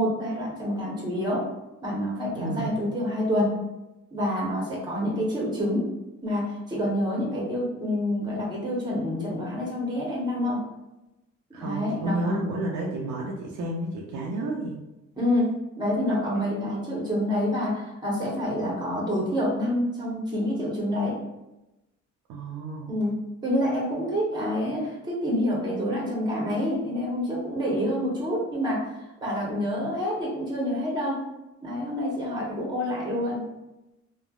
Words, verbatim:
Một giai đoạn trầm cảm chủ yếu và nó phải kéo dài tối thiểu hai tuần và nó sẽ có những cái triệu chứng mà chị còn nhớ những cái tiêu ừm, gọi là, cái tiêu chuẩn chẩn đoán ở trong đê ét em năm không? Không, chị Đấy, hổng nhớ, nó mỗi lần đấy chị mở ra chị xem chứ chị chả nhớ gì. ừm, đấy thì nó có mấy cái triệu chứng đấy và, à, sẽ phải là có tối thiểu năm trong chín cái triệu chứng đấy. Ồ, Ừm, kiểu như là, em cũng thích cái thích tìm hiểu về rối loạn trầm cảm ấy, thế nên hôm trước cũng để ý hơn một chút, nhưng mà bảo là nhớ hết thì cũng chưa nhớ hết đâu. Đấy, hôm nay chị hỏi thì cũng ôn lại luôn.